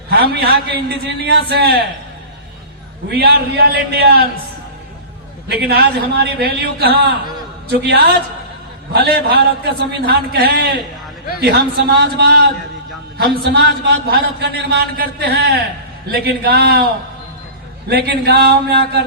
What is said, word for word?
हम यहाँ के इंडिजीनियस है, वी आर रियल इंडियंस। लेकिन आज हमारी वैल्यू कहाँ? क्योंकि आज भले भारत का संविधान कहे कि हम समाजवाद हम समाजवाद भारत का निर्माण करते हैं, लेकिन गांव लेकिन गांव में आकर